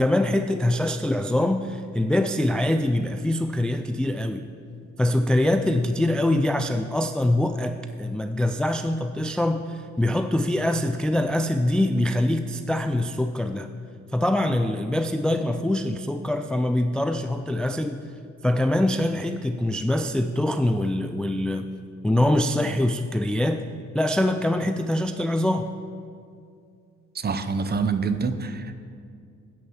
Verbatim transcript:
كمان حتة هشاشة العظام، البيبسي العادي بيبقى فيه سكريات كتير أوي، فالسكريات الكتير أوي دي عشان أصلًا بُقّك ما تجزّعش وأنت بتشرب، بيحطّوا فيه أسيد كده، الأسيد دي بيخلّيك تستحمل السكر ده، فطبعًا ال البيبسي الدايت ما فيهوش السكر، فما بيضطرش يحط الأسيد، فكمان شال حتة مش بس التخن وال وال وإن هو مش صحّي وسكريات، لأ شال لك كمان حتة هشاشة العظام. صح، أنا فاهمك جدًا.